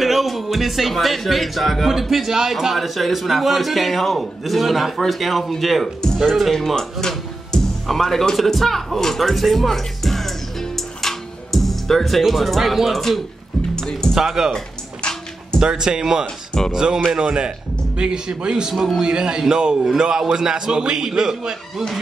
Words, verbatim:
it over when they say fat bitch. Put the picture. I'm about to show you this when I first came home. This is when I first came home from jail. thirteen months. I'm about to go to the top. Oh, thirteen months. thirteen months. Go to the right one too. Taco. thirteen months. Hold on. Zoom in on that. Big as shit, boy. You smoking weed? That's how you. No, no, I was not smoking weed. Look.